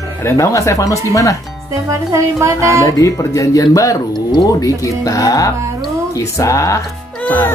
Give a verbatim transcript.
Ada yang tahu nggak Stefanus di mana? Stefanus ada di mana? Ada di Perjanjian Baru di kitab Kisah